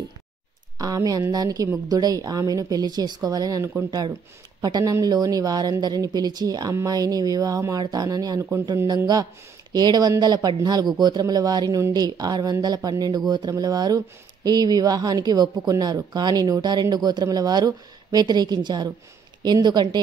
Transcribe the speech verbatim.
ఆమె అందానికి ముగ్ధుడై ఆమెను పెళ్లి చేసుకోవాలని అనుకుంటాడు. పట్టణంలోని వారందరిని పిలిచి అమ్మాయిని వివాహం ఆడతానని అనుకుంటుండగా ఏడు వందల పద్నాలుగు గోత్రముల వారి నుండి ఆరు వందల పన్నెండు గోత్రముల వారు ఈ వివాహానికి ఒప్పుకున్నారు. కానీ నూట రెండు గోత్రముల వారు వ్యతిరేకించారు. ఎందుకంటే